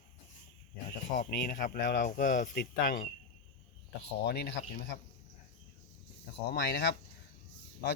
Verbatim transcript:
เดี๋ยวจะครอบนี้นะครับแล้วเราก็ติดตั้งตะขอนี้นะครับเห็นไหมครับตะขอใหม่นะครับเรา